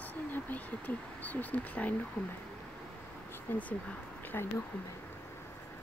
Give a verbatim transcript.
Sehen aber hier die süßen kleinen Hummeln. Ich nenne sie mal kleine Hummeln.